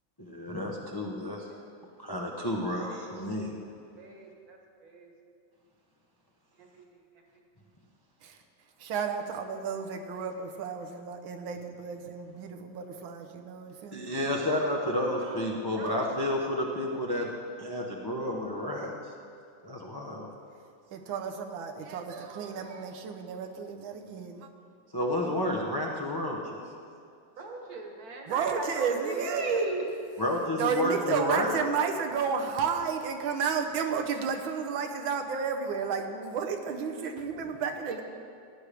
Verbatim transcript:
Yeah, that's too, that's kind of too rough for me. Shout out to all of those that grew up with flowers and, and ladybugs and beautiful butterflies, you know. You feel yeah, shout out to those people, but I feel for the people that had to grow up with rats. That's wild. It taught us a lot. It taught us to clean up and make sure we never have to live that again. So what's worse, rats or roaches? Roaches, man. Roaches, nigga. Roaches no, are worse than rats. And mice are going hide and come out. Them roaches, like, as soon as the lights is out, they're everywhere. Like, what? You, you remember back in the day?